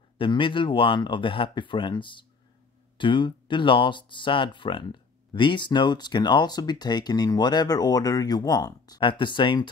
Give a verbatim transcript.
the middle one of the happy friends, to the last sad friend. These notes can also be taken in whatever order you want. At the same